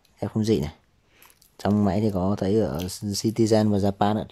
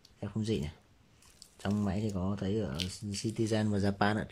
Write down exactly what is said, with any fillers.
Em không dị này. Trong máy thì có thấy ở Citizen và Japan ạ.